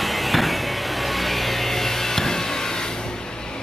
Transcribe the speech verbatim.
(no speech)